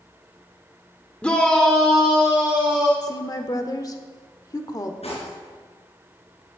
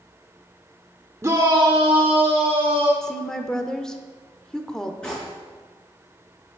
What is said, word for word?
Goal! See, my brothers, you called me.